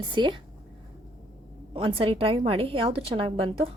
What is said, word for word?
ಒಂದ್ಸರಿ ಟ್ರೈ ಮಾಡಿ. ಯಾವುದು ಚೆನ್ನಾಗಿ ಬಂತು